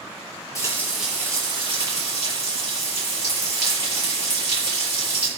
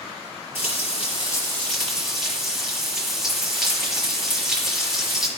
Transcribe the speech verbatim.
(no speech)